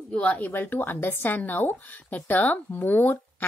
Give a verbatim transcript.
you are able to understand now the term more